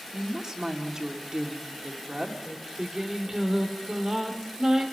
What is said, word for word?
You must mind what you're doing, big grub. It's beginning to look a lot like